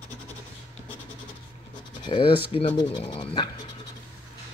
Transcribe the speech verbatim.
Pesky number one.